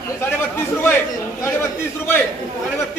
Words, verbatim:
साडे बत्तीस रुपये साडे बत्तीस रुपये साडे बत्तीस